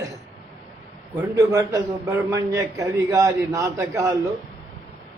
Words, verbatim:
కొండుగట్ల సుబ్రహ్మణ్య కవి గారి నాటకాల్లో